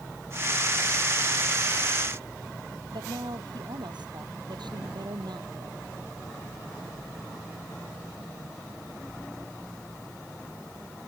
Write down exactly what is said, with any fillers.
But now he almost thought that she had better not.